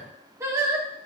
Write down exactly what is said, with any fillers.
(no speech)